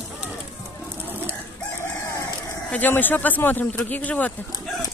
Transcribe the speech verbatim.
Пойдем еще посмотрим других животных.